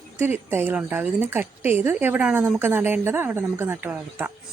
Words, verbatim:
ഒത്തിരി തൈകളുണ്ടാകും. ഇതിന് കട്ട് ചെയ്ത് എവിടെയാണോ നമുക്ക് നടേണ്ടത് അവിടെ നമുക്ക് നട്ട് വളർത്താം.